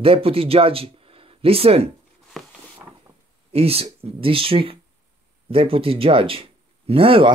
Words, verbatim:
Deputy Judge, listen, is District Deputy Judge. No, I